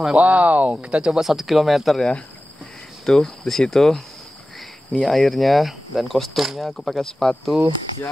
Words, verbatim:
Wow, kita coba satu kilometer ya. Tuh di situ. Ini airnya dan kostumnya aku pakai sepatu.